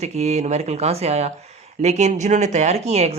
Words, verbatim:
कि ये न्यूमेरिकल कहाँ से आया, लेकिन जिन्होंने तैयार किए हैं